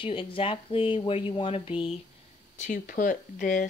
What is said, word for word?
you exactly where you want to be to put this